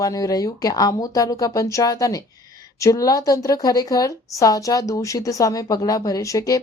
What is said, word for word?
રહ્યું કે આમોદ તાલુકા પંચાયત અને જિલ્લા તંત્ર ખરેખર સાચા દોષિત સામે પગલાં ભરે છે કે